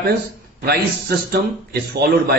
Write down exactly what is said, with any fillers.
Happens, price system is followed by